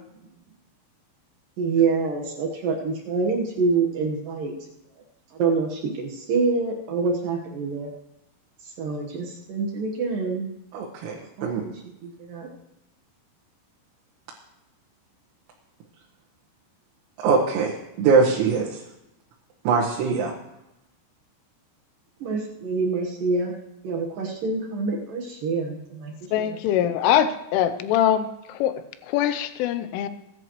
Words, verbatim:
Yes, I try, I'm trying to invite. I don't know if she can see it or what's happening there. So I just sent it again. Okay. Hopefully she can get up. Okay, there she is. Marcia. Mar- Lady Marcia, you have a question, comment, or share? The mic is Thank yours. you. I uh, well, qu- question and